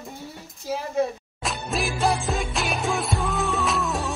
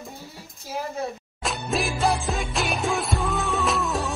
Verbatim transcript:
नी दस की खुशबू